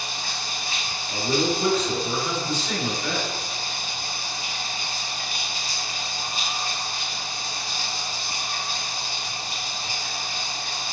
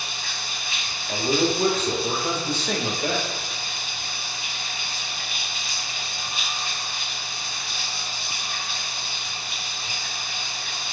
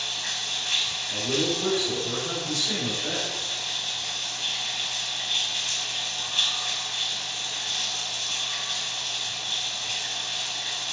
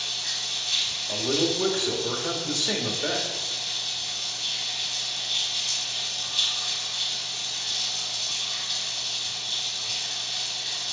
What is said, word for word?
A little Quicksilver comes the seamless back.